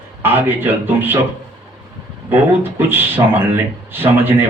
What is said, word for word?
आगे चल तुम सब बहुत कुछ समझने समझने